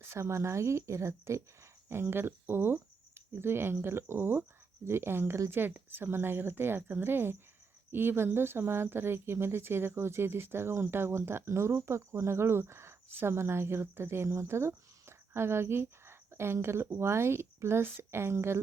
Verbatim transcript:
ಸಮನಾಗಿ ಇರುತ್ತೆ. ಆ್ಯಂಗಲ್ ಓ ಇದು ಆ್ಯಂಗಲ್ ಓ ಇದು ಆ್ಯಂಗಲ್ ಜೆಡ್ ಸಮನಾಗಿರುತ್ತೆ. ಯಾಕಂದರೆ ಈ ಒಂದು ಸಮಾಂತರ ರೇಖೆಯ ಮೇಲೆ ಛೇದಕವು ಛೇದಿಸಿದಾಗ ಉಂಟಾಗುವಂಥ ಅನುರೂಪ ಕೋನಗಳು ಸಮನಾಗಿರುತ್ತದೆ ಎನ್ನುವಂಥದ್ದು. ಹಾಗಾಗಿ ಆ್ಯಂಗಲ್ ವೈ ಪ್ಲಸ್ ಆ್ಯಂಗಲ್